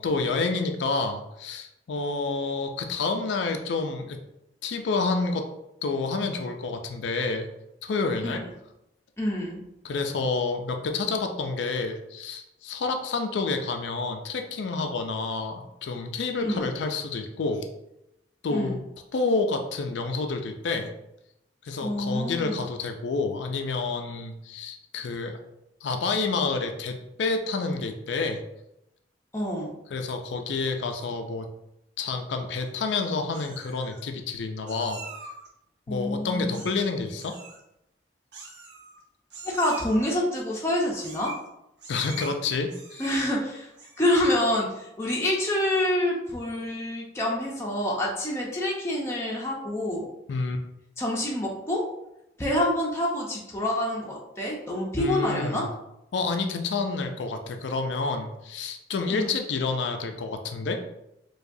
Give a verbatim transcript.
또 여행이니까 어, 그 다음날 좀 액티브한 것도 하면 좋을 것 같은데 토요일 날? 음, 음, 그래서 몇 개 찾아봤던 게 설악산 쪽에 가면 트레킹 하거나 좀 케이블카를 탈 음, 수도 있고 또 음. 폭포 같은 명소들도 있대. 그래서 거기를 어, 가도 되고 아니면 그 아바이 마을에 갯배 타는 게 있대. 어. 그래서 거기에 가서 뭐 잠깐 배 타면서 하는 그런 액티비티도 있나 봐. 뭐 어떤 게 어, 더 끌리는 게 있어? 해가 동에서 뜨고 서에서 지나? 그렇지. 그러면 우리 일출 볼 겸 해서 아침에 트레킹을 하고 음, 점심 먹고 배 한 번 타고 집 돌아가는 거 어때? 너무 음. 피곤하려나? 어, 아니, 괜찮을 것 같아. 그러면 좀 응, 일찍 일어나야 될 것 같은데?